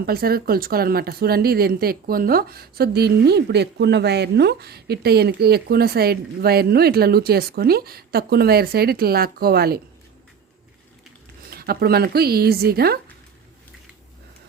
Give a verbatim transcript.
కంపల్సరీగా కొలుచుకోవాలన్నమాట. చూడండి ఇది ఎంత ఎక్కువ ఉందో. సో దీన్ని ఇప్పుడు ఎక్కువ ఉన్న వైర్ను ఇట్లా ఎక్కువ ఉన్న సైడ్ వైర్ను ఇట్లా లూజ్ చేసుకొని తక్కువ ఉన్న వైర్ సైడ్ ఇట్లా లాక్కోవాలి. అప్పుడు మనకు ఈజీగా